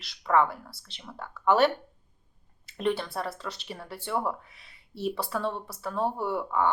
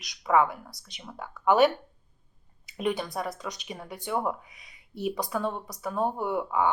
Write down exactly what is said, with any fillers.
більш правильно, скажімо так. Але людям зараз трошечки не до цього. І постанови постановою, а